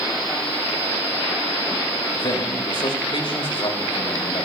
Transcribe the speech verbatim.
Then, the social patients is